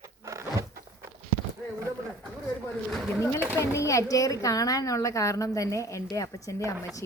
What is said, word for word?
നിങ്ങളിപ്പോൾ എന്നെ ഈ അറ്റയറി കാണാനുള്ള കാരണം തന്നെ എൻ്റെ അപ്പച്ചൻ്റെ അമ്മച്ചി